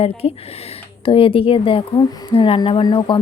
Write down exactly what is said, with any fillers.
আর কি। তো এদিকে দেখো রান্নাবান্নাও কম